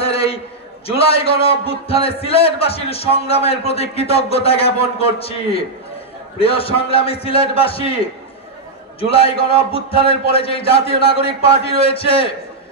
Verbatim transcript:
এই জুলাই গণ অভ্যুত্থানে সিলেটবাসীর সংগ্রামের প্রতি কৃতজ্ঞতা জ্ঞাপন করছি। প্রিয় সংগ্রামী সিলেটবাসী, জুলাই গণ অভ্যুত্থানের পরে যে জাতীয় নাগরিক পার্টি রয়েছে